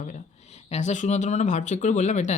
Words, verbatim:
হবে না। অ্যান্সার শুধুমাত্র আমরা ভার্ব চেক করে বললাম এটা